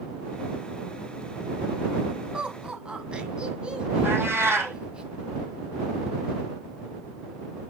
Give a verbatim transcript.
(no speech)